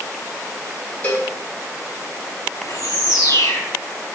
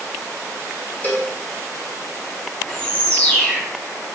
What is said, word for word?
(no speech)